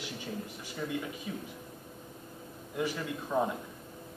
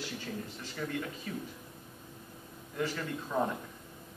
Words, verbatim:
changes. There's going to be acute, and there's going to be chronic.